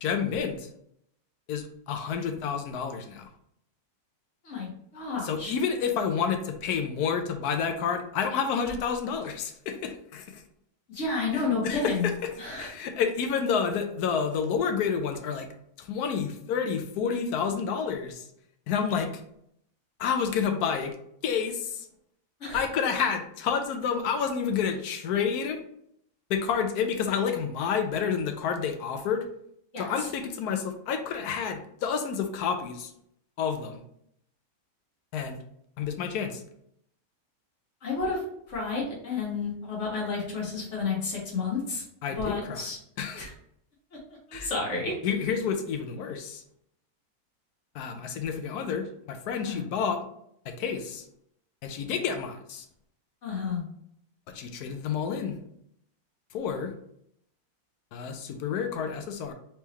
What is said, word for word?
Gem Mint is a hundred thousand dollars now. Oh my gosh. So even if I wanted to pay more to buy that card, I don't have a hundred thousand dollars. Yeah, I know, no kidding. And even the, the the the lower graded ones are like twenty, thirty, forty thousand dollars. And I'm like, I was gonna buy a case. I could have had tons of them. I wasn't even gonna trade the cards in because I like my better than the card they offered. Yes. So I'm thinking to myself, I could have had dozens of copies of them. And I missed my chance. I would have cried and thought about my life choices for the next six months. I but... did cry. Sorry. Here's what's even worse. Uh, my significant other, my friend, she bought a case. And she did get mine. Uh-huh. But she traded them all in for a super rare card S S R.